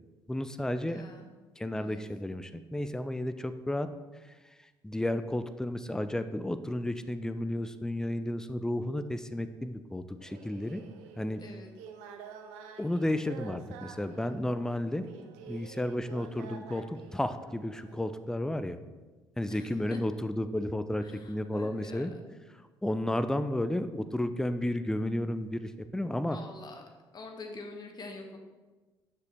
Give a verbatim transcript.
Bunu sadece kenardaki şeyler yumuşak. Neyse ama yine de çok rahat. Diğer koltukları mesela acayip böyle oturunca içine gömülüyorsun, yayılıyorsun. Ruhunu teslim ettiğin bir koltuk şekilleri. Hani onu değiştirdim artık. Mesela ben normalde bilgisayar başına oturduğum koltuk taht gibi şu koltuklar var ya. Hani Zeki Müren'in oturduğu böyle fotoğraf çekiminde falan mesela. Onlardan böyle otururken bir gömülüyorum bir şey yapıyorum ama. Allah. Orada gömülürken yapıp.